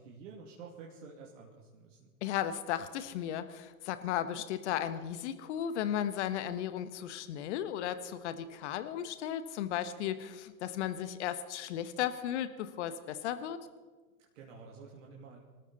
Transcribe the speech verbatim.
Gehirn und Stoffwechsel erst anpassen müssen. Ja, das dachte ich mir. Sag mal, besteht da ein Risiko, wenn man seine Ernährung zu schnell oder zu radikal umstellt? Zum Beispiel, dass man sich erst schlechter fühlt, bevor es besser wird? Genau, da sollte man immer